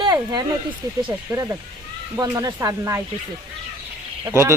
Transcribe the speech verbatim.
হ্যাঁ কিস্তিতে শেষ করে দেন, বন্ধনের ছাড় নাই কিছু।